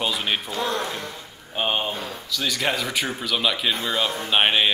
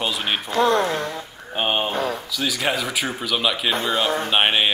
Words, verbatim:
we need for work. And, um, so these guys were troopers, I'm not kidding. We were out from nine A M